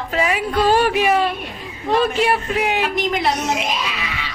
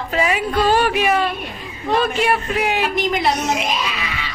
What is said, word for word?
Prank हो गया, हो गया प्रैंक।